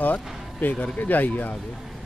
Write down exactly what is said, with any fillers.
और पे करके जाइए आगे।